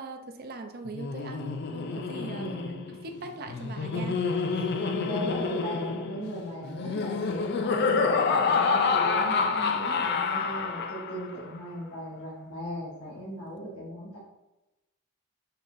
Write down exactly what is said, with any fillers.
Ơ, tôi sẽ làm cho người yêu tôi ăn, rồi có gì, ờ, tôi feedback lại cho bà nha. Nhớ là cái người bạn muốn bạn sẽ không bao giờ có thời gian để ăn uống cùng nhau và tôi tin tưởng hoàn toàn rằng bà sẽ nấu được cái món